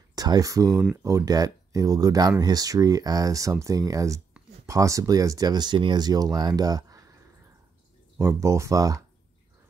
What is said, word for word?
Typhoon Odette. It will go down in history as something as possibly as devastating as Yolanda or Bofa.